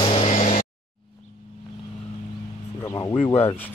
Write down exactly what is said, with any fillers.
Got my weed whacker